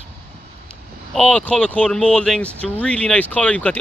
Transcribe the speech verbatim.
All colour coded mouldings. It's a really nice colour. You've got the